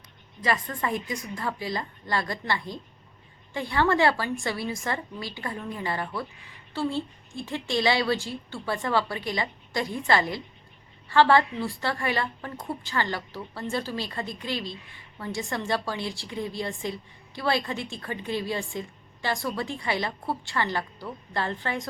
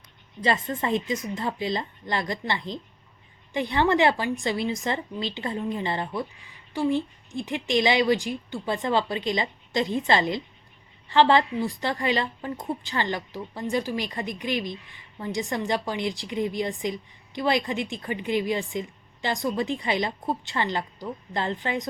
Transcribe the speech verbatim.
जास्त साहित्यसुद्धा आपल्याला लागत नाही। तर ह्यामध्ये आपण चवीनुसार मीठ घालून घेणार आहोत। तुम्ही इथे तेलाऐवजी तुपाचा वापर केला तरी चालेल। हा भात नुसता खायला पण खूप छान लागतो, पण जर तुम्ही एखादी ग्रेव्ही म्हणजे समजा पनीरची ग्रेव्ही असेल किंवा एखादी तिखट ग्रेव्ही असेल त्यासोबतही खायला खूप छान लागतो। दाल फ्राय